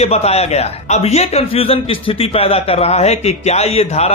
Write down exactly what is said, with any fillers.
बताया गया है। अब ये कंफ्यूजन की स्थिति पैदा कर रहा है कि क्या ये धारा